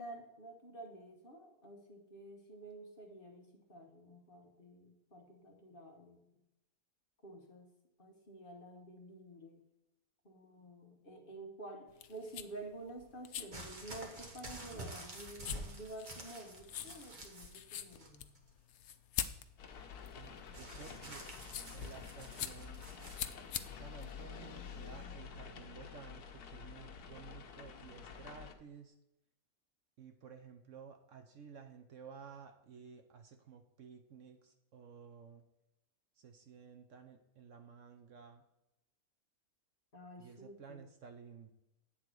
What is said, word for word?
La naturaleza, así que sí me gustaría visitar una parte, parques naturales, cosas así al aire libre, como en, en cual me sirve alguna estación de viaje para llegar a un lugar como este, no tiene que tener. La estación, bueno, en Cartagena y es gratis. Y por ejemplo, allí la gente va y hace como picnics o se sientan en, en la manga. Ay, y ese plan súper. Está lindo.